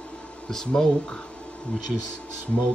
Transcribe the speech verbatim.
the smoke, which is smoke